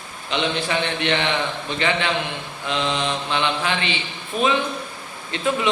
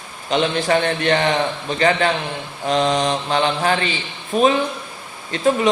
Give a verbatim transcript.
Kalau misalnya dia begadang e, malam hari full, itu belum